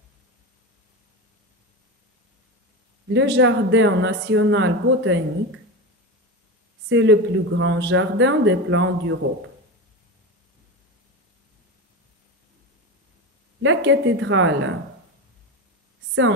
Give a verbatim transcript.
Le Jardin national botanique, c'est le plus grand jardin des plantes d'Europe. La cathédrale Saint